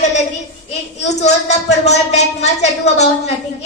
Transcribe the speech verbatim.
It, you chose the proverb that much ado about nothing.